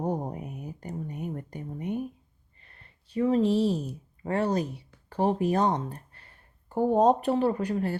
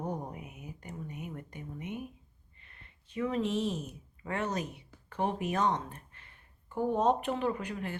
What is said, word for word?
예, 때문에, 왜 때문에? 기운이 rarely go beyond, go up 정도로 보시면 되겠습니다.